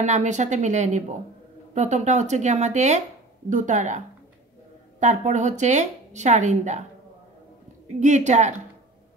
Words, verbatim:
নামের সাথে মিলিয়ে নিব। প্রথমটা হচ্ছে কি আমাদের দুতারা, তারপর হচ্ছে সারিন্দা, গিটার,